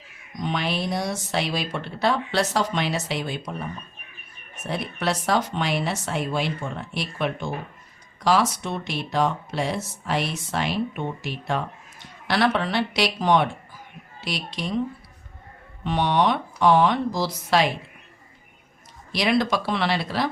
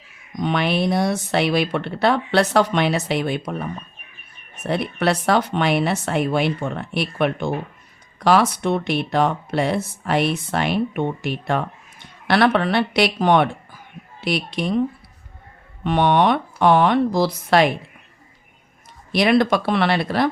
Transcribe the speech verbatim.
Minus ஐஒய் போட்டுக்கிட்டால் plus of minus ஐஒய் போடலாமா? சரி, plus of minus ஐஒய்ன்னு போடுறேன். Equal to cos two theta plus I sine two theta. நான் என்ன பண்ணுறேன்னா take Mat, taking Mat on both side. இரண்டு பக்கம் நான் எடுக்கிறேன்